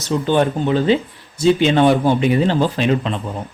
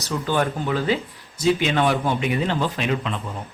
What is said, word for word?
Root டூவாக இருக்கும் பொழுது ஜிபி என்னவாக இருக்கும் அப்படிங்கிறதையும் நம்ம ஃபைண்ட் அவுட் பண்ண போகிறோம்.